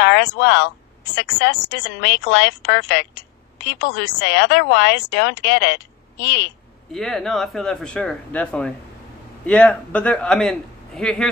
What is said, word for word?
are as well. Success doesn't make life perfect. People who say otherwise don't get it. Yee. Yeah, no, I feel that for sure, definitely. Yeah, but there, I mean, here, here's